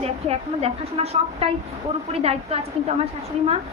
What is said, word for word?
দেখে, এখনো দেখাশোনা সবটাই ওর উপরই দায়িত্ব আছে। কিন্তু আমার শাশুড়ি মা